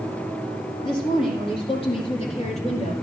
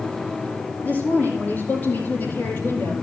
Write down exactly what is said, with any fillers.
This morning, we were spoke to Nichols Clare's window.